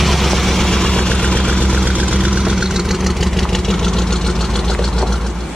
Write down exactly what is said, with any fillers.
(no speech)